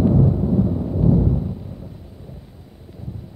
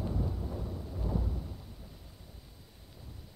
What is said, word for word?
(no speech)